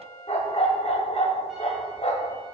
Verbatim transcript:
(no speech)